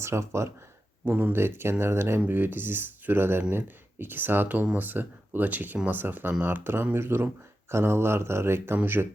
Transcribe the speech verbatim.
masraf var. Bunun da etkenlerden en büyüğü dizi sürelerinin iki saat olması. Bu da çekim masraflarını arttıran bir durum. Kanallarda reklam ücretleri